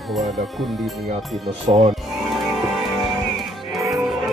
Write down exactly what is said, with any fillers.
wala kundi ni atin na son.